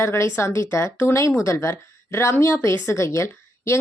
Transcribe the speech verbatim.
சந்தித்த துணை முதல்வர் ரம்யா பேசுகையில்,